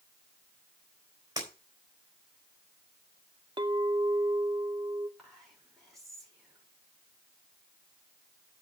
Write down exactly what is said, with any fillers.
I miss you.